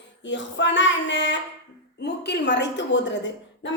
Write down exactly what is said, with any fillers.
இஹ்ஃபானா என்ன? மூக்கில் மறைத்து ஓதுறது. நம்ம